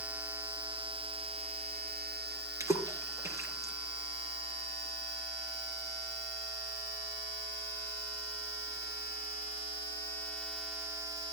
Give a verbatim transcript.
(no speech)